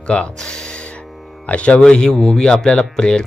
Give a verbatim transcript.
का? अशा वेळी ही ओवी आपल्याला प्रेरणा